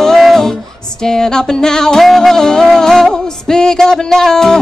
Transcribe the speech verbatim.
Stand up now, oh, speak up now.